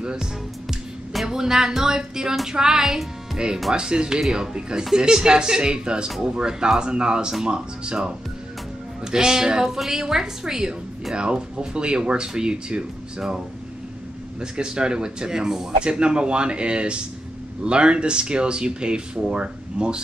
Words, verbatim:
This. They will not know if they don't try. Hey, watch this video because this has saved us over a thousand dollars a month. So, with this and said, hopefully it works for you. Yeah, ho hopefully it works for you too. So, let's get started with tip yes. number one. Tip number one is learn the skills you pay for most